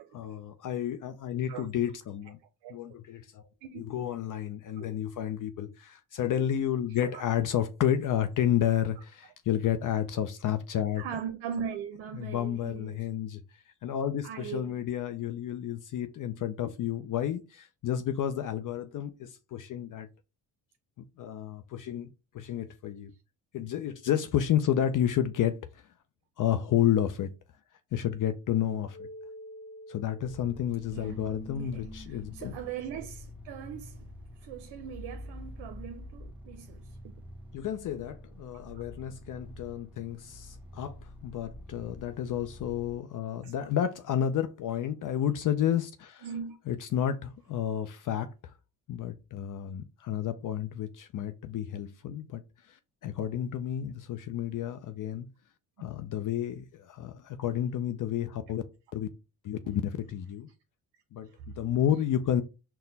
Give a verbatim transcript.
uh, I I I need to date someone. You want to date someone. You go online and then you find people. Suddenly you'll get ads of Twi- uh, Tinder. You'll get ads of Snapchat, हाँ, Bumble, Bumble, Bumble, Hinge. Hinge, and all this social I media. You'll you'll you'll see it in front of you. Why? Just because the algorithm is pushing that, uh, pushing pushing it for you. It, ju- it's just pushing so that you should get a hold of it. You should get to know of it. So that is something which is Yeah, algorithm, okay. which is So awareness turns social media from problem to resource. you can say that uh, awareness can turn things up, but uh, that is also uh, that that's another point I would suggest. It's not a fact, but um, another point which might be helpful. But according to me, the social media again, uh, the way uh, according to me, the way how it will benefit you, but the more you can